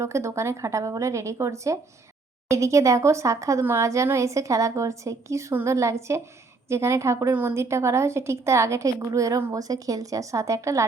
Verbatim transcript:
ওকে দোকানে খাটাবে বলে রেডি করছে। এদিকে দেখো সাক্ষাৎ মা যেন এসে খেলা করছে, কি সুন্দর লাগছে। যেখানে ঠাকুরের মন্দিরটা করা হয়েছে ঠিক তার আগে ঠিক গুরু এরম বসে খেলছে আর সাথে একটা